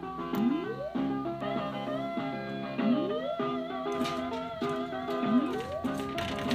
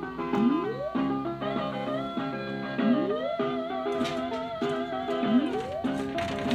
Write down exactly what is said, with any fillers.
(no speech)